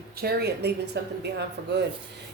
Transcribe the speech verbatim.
Chariot leaving something behind for good.